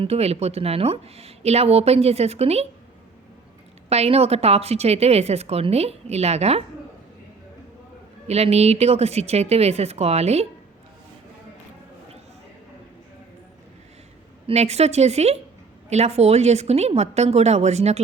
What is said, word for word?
అంటూ వెళ్ళిపోతున్నాను. ఇలా ఓపెన్ చేసేసుకుని పైన ఒక టాప్ స్టిచ్ అయితే వేసేసుకోండి. ఇలాగా ఇలా నీట్గా ఒక స్టిచ్ అయితే వేసేసుకోవాలి. నెక్స్ట్ వచ్చేసి ఇలా ఫోల్డ్ చేసుకుని మొత్తం కూడా ఒరిజినల్